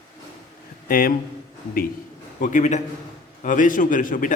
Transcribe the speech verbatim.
M D. Okay બેટા, હવે શું કરીશું બેટા?